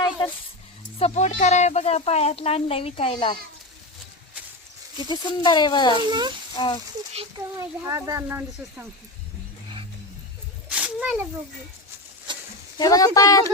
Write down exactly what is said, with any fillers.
तर सपोर्ट कराय बघा, पायातला आणलाय विकायला. किती सुंदर आहे बघा. हे बघा पायात